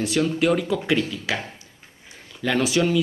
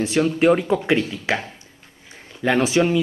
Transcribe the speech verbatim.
Dimensión teórico-crítica. La noción misma